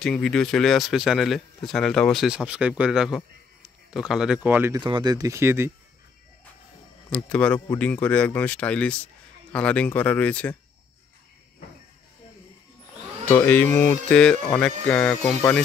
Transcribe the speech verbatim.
টিং ভিডিও চলে আসবে চ্যানেলে, তো চ্যানেলটা অবশ্যই সাবস্ক্রাইব করে রাখো। তো কালারের কোয়ালিটি তোমাদের দেখিয়ে দিই, দেখতে পারো পুডিং করে একদম স্টাইলিশ কালারিং করা রয়েছে। তো এই মুহূর্তে অনেক কোম্পানি